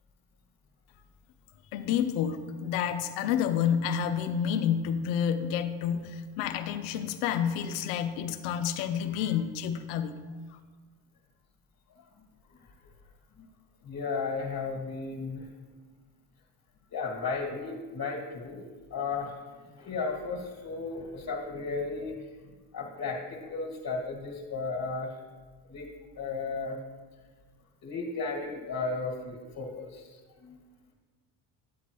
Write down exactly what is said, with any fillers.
Deep work, that's another one I have been meaning to pre- get to. My attention span feels like it's constantly being chipped away. Yeah, I have been. Yeah, my me, my too. Uh, he offers so some really uh, practical strategies for uh, re, uh, reclaiming uh, your f- focus.